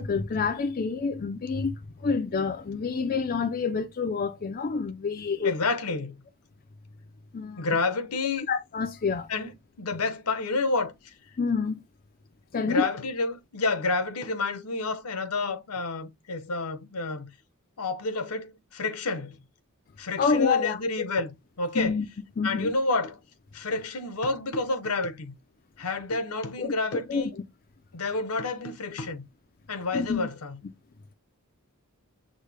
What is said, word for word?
g- gravity, we could, uh, we will not be able to walk, you know, we would Exactly. hmm, Gravity atmosphere. and the best part, you know what? Hmm. Tell me. Gravity, rem- yeah, gravity reminds me of another uh, is uh, uh, opposite of it, friction. Oh Friction is a yeah, necessary yeah. evil. Okay, Hmm. and you Hmm. know what? Friction works because of gravity. Had there not been gravity, there would not have been friction, and vice versa.